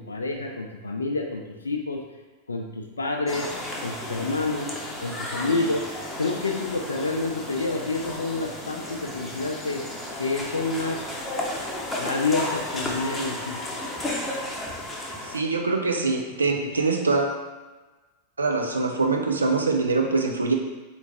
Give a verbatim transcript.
tu pareja, con tu familia, con tus hijos, con tus padres, con tus hermanos, con tus amigos. No tienes por qué haber un día, esas son las partes esenciales de, de una vida. Sí, yo creo que sí, te- tienes toda la razón. La forma en que usamos el dinero pues influye